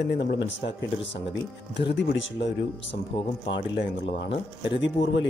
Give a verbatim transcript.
തന്നെ നമ്മൾ മനസ്സിലാക്കേണ്ട ഒരു സംഗതി ധൃതി പിടിച്ചുള്ള ഒരു സംഭോഗം പാടില്ല എന്നുള്ളതാണ്. രതിപൂർവ്വ